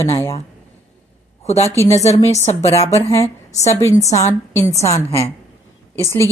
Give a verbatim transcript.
बनाया। खुदा की नज़र में सब बराबर हैं, सब इंसान इंसान हैं, इसलिए